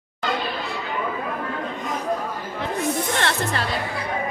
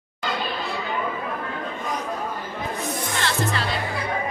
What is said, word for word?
दूसरा रास्ते से आ गए।